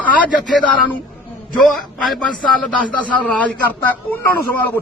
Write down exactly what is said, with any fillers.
ਆ ਜਥੇਦਾਰਾਂ ਨੂੰ ਜੋ ਪੰਜ ਪੰਜ ਸਾਲ ਦਸ ਦਸ ਸਾਲ ਰਾਜ ਕਰਤਾ ਉਹਨਾਂ ਨੂੰ ਸਵਾਲ